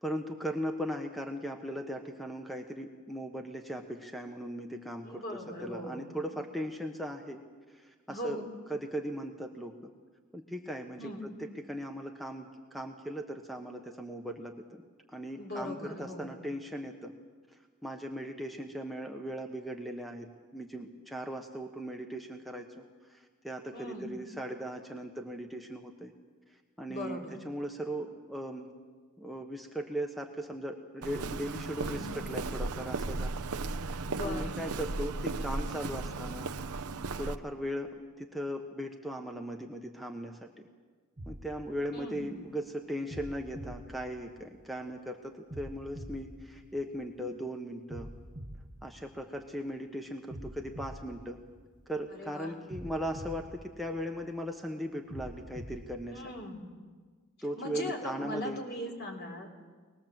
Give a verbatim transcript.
परंतु करणं पण आहे कारण की आपल्याला त्या ठिकाणाहून काहीतरी मोबदल्याची अपेक्षा आहे म्हणून मी ते काम करतो बरोबर. सध्याला हो. आणि थोडंफार टेन्शनचं आहे. असं हो. कधी-कधी म्हणतात लोकं. पण ठीक आहे म्हणजे हं. प्रत्येक ठिकाणी आम्हाला काम काम केलं तरच आम्हाला त्याचा मोबदला भेटेल आणि काम बरोबर. करत असताना हो. टेन्शन येतं. माझ्या मेडिटेशनच्या मेळ वेळा बिघडलेल्या आहेत. मी जे चार वाजता उठून मेडिटेशन करायचो, ते आता कधीतरी हं. साडे दहा च्या नंतर मेडिटेशन होतंय आणि बरोबर. त्याच्यामुळे सर्व अ, अ, विस्कटल्यासारखं समजा डे डेली शेड्यूल विस्कटलाय थोडाफार असं झालं. मग मी काय बरं. करतो, ते काम चालू असताना थोडाफार वेळ तिथं भेटतो आम्हाला मध्ये-मध्ये थांबण्यासाठी. मग त्या वेळेमध्ये हं. उगाच टेन्शन न घेता काय आहे, काय काय न करता तर त्यामुळेच मी एक मिनिटं, दोन मिनिटं अशा प्रकारचे मेडिटेशन करतो. कधी पाच मिनिटं. कर अरे कारण वाह! की मला असं वाटतं, की त्या वेळेमध्ये मला संधी भेटू लागली काहीतरी करण्यासाठी. हं. तोच वेळ म्हणजे मी अ, मला ताणामध्ये तुम्ही हे सांगा